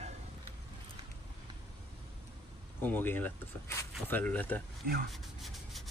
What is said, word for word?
homogén lett a, fe, a felülete. Jó.